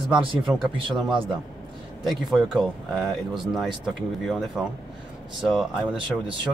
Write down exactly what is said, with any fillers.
This is Marcin from Capistrano Mazda. Thank you for your call. Uh, it was nice talking with you on the phone. So I want to show you this short